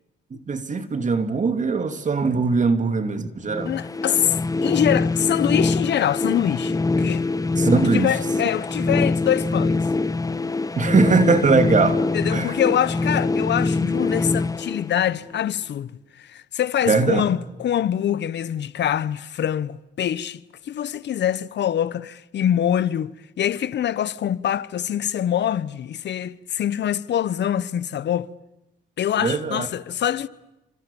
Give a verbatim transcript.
Específico de hambúrguer ou só hambúrguer, hambúrguer mesmo, geral? Na- s- Em geral, sanduíche em geral, sanduíche. O que tiver, Sanduíches. é, o que tiver entre dois pães. Legal. Entendeu? Porque eu acho, cara, eu acho de uma versatilidade absurda. Você faz com, Verdade. ham- com hambúrguer mesmo de carne, frango, peixe, o que você quiser, você coloca e molho. E aí fica um negócio compacto assim que você morde e você sente uma explosão assim de sabor. Eu acho, Verdade. nossa, só de